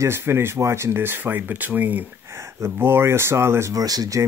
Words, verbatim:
Just finished watching this fight between Liborio Salas versus Jamie